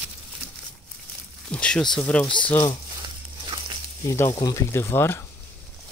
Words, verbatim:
Și o să vreau să îi dau cu un pic de var.